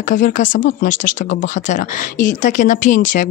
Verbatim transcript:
Taka wielka samotność też tego bohatera i takie napięcie.